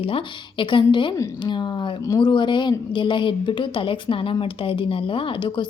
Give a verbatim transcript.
ಇಲ್ಲ, ಯಾಕಂದರೆ ಮೂರುವರೆಗೆಲ್ಲ ಎದ್ಬಿಟ್ಟು ತಲೆಗೆ ಸ್ನಾನ ಮಾಡ್ತಾ ಇದ್ದೀನಲ್ವ, ಅದಕ್ಕೋಸ್ಕರ